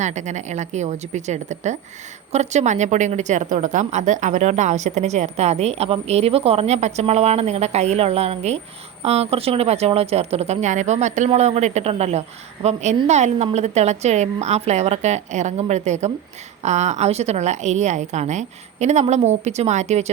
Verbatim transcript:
ഇങ്ങനെ ഇളക്കി യോജിപ്പിച്ചെടുത്തിട്ട് കുറച്ച് മഞ്ഞൾപ്പൊടിയും കൂടി ചേർത്ത് കൊടുക്കാം. അത് അവരവരുടെ ആവശ്യത്തിന് ചേർത്താൽ മതി. അപ്പം എരിവ് കുറഞ്ഞ പച്ചമുളകാണ് നിങ്ങളുടെ കയ്യിലുള്ളതെങ്കിൽ കുറച്ചും കൂടി പച്ചമുളക് ചേർത്ത് കൊടുക്കാം. ഞാനിപ്പോൾ വറ്റൽമുളകും കൂടി ഇട്ടിട്ടുണ്ടല്ലോ. അപ്പം എന്തായാലും നമ്മളിത് തിളച്ച് കഴിയുമ്പം ആ ഫ്ലേവറൊക്കെ ഇറങ്ങുമ്പോഴത്തേക്കും ആവശ്യത്തിനുള്ള എരിയായി കാണേ. ഇനി നമ്മൾ മൂപ്പിച്ച് മാറ്റി വെച്ചിട്ട്